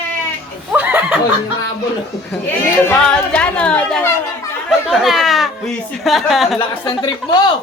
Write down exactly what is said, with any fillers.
Oh, hindi maabol. Oh, dyan o. Ito na. Ang lakas ng trip mo.